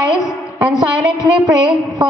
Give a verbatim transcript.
and silently pray for